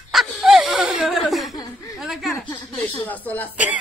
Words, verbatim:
Alla cara. Es una sola cena.